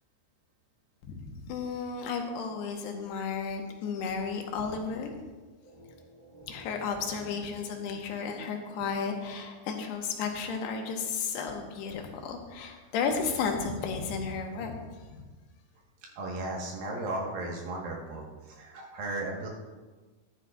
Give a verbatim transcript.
Mm, I've always admired Mary Oliver. Her observations of nature and her quiet introspection are just so beautiful. There is a sense of peace in her work. Oh yes, Mary Oliver is wonderful. Her